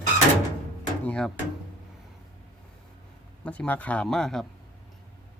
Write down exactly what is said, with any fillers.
นี่ครับมันสิมาขามมากครับ